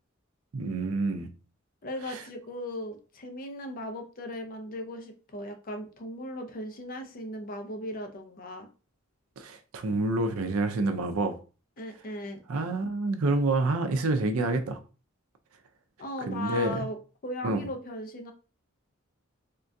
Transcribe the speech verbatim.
음, 그래가지고 재미있는 마법들을 만들고 싶어. 약간 동물로 변신할 수 있는 마법이라던가. 동물로 변신할 수 있는 마법. 응응. 아, 그런 거 하, 있으면 되긴 하겠다. 어, 나 근데, 고양이로 응, 변신한.